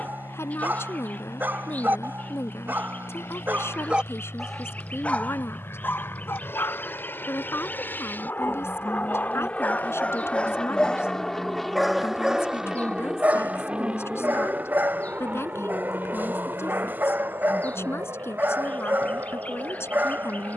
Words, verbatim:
had not to linger, linger, linger, till every shred of patience was clean worn out. But if I could hang on these scars, I think I should do to some others. And that's between Bill Sikes and Mister Scott. But then came the points of difference, which must give to the latter a great preeminence